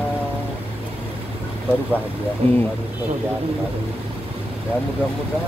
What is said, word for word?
baru bahagia, hmm. baru bahagia, baru ya mudah-mudahan